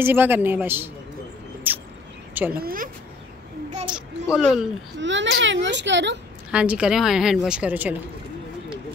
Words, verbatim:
जिबा करने हैं बस। चलो बोलो मैं हैंड वॉश करूं? हाँ जी करें, हाँ हैंड वॉश करो। चलो